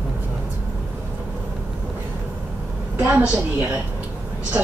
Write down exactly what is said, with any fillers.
Dames en heren.